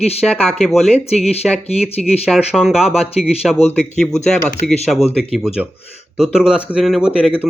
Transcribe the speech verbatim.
চিকিৎসা কাকে বলে, চিকিৎসা কি, চিকিৎসার সংজ্ঞা বা চিকিৎসা বলতে কি বোঝায় বা চিকিৎসা বলতে কি বুঝো। তো উত্তরগুলো আজকে জেনে নেব। এর আগে